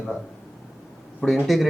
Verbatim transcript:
ఇప్పుడు ఇంటిగ్రేట్